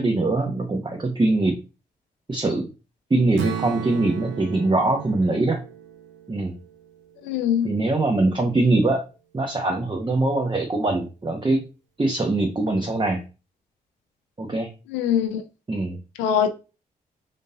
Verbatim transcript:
đi nữa nó cũng phải có chuyên nghiệp. Cái sự chuyên nghiệp hay không chuyên nghiệp nó thể hiện rõ khi mình nghĩ đó. Ừm. Ừm. Thì nếu mà mình không chuyên nghiệp á, nó sẽ ảnh hưởng tới mối quan hệ của mình lẫn cái cái sự nghiệp của mình sau này. OK. Ừm. Ừm. Rồi.